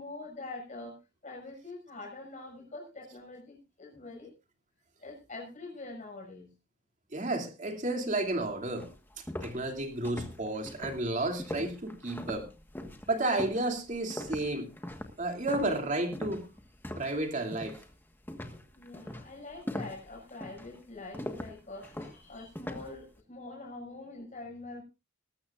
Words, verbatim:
More that uh, privacy is harder now because technology is very is everywhere nowadays. Yes, it's just like an order. Technology grows fast and laws tries to keep up. But the idea stays same. Uh, you have a right to private uh, life. Yes, I like that. A private life, like a, a small small home inside my